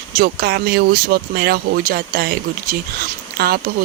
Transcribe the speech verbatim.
जो काम है उस वक्त मेरा हो जाता है गुरुजी। आप हो